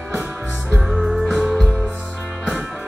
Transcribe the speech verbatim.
(no speech)